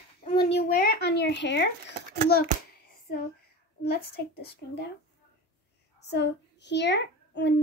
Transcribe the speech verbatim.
And when you wear it on your hair, look, so let's take the string out. So here, when